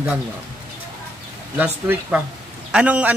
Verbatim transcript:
Ganga. Last week pa. Anong